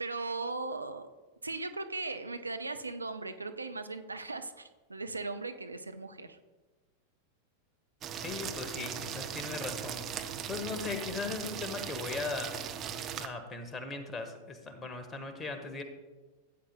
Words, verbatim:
Pero sí, yo creo que me quedaría siendo hombre. Creo que hay más ventajas de ser hombre que de ser mujer. Sí, pues sí, quizás tiene razón. Pues no sé, quizás es un tema que voy a, a pensar mientras, esta, bueno, esta noche antes de ir